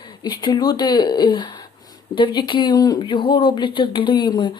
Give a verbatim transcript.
і що люди завдяки його робляться злими.